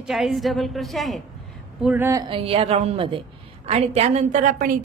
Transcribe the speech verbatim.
चाळीस double crochet आहेत पूर्ण या राऊंडमध्ये आणि त्यानंतर आपण